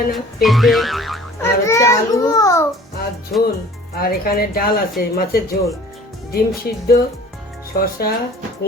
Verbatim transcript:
পেঁপে আর হচ্ছে আলু আর ঝোল, আর এখানে ডাল আছে, মাছের ঝোল, ডিম সিদ্ধ, শসা।